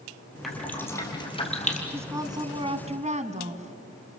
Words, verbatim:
He's gone somewhere after Randolph.